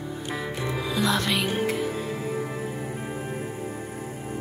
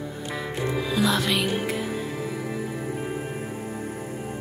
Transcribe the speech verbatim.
loving.